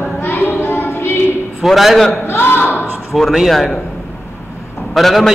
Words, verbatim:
Four आएगा? Four नहीं आएगा। और अगर मैं